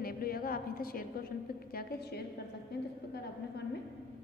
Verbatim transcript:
Enable होगा, आप यहाँ से शेयर का ऑप्शन पर जाके शेयर कर सकते हैं। तो इस प्रकार अपने फ़ोन में